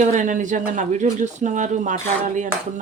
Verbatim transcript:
ఎవరైనా నిజంగా నా వీడియోలు చూస్తున్న వారు మాట్లాడాలి అనుకున్న